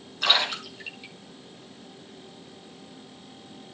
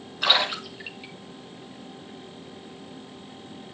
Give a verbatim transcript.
(no speech)